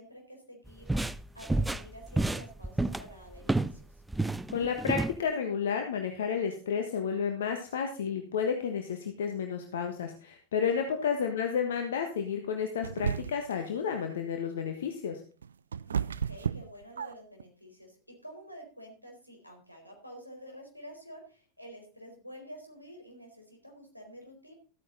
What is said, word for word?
Con la práctica regular, manejar el estrés se vuelve más fácil y puede que necesites menos pausas, pero en épocas de más demanda, seguir con estas prácticas ayuda a mantener los beneficios. Ok, qué bueno lo de los beneficios. ¿Y cómo me doy cuenta si, aunque haga pausas de respiración, el estrés vuelve a subir y necesito ajustar mi rutina?